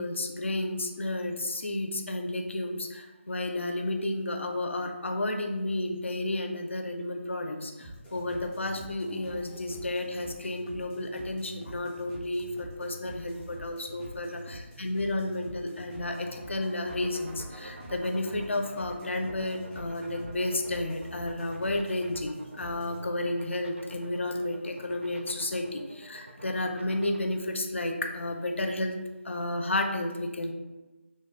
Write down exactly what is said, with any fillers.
grains, nuts, seeds, and legumes, while uh, limiting uh, our, or avoiding meat, dairy, and other animal products. Over the past few years, this diet has gained global attention not only for personal health but also for uh, environmental and uh, ethical uh, reasons. The benefit of uh, plant-based uh, like based diet are uh, wide-ranging, uh, covering health, environment, economy, and society. There are many benefits like uh, better health, uh, heart health. We can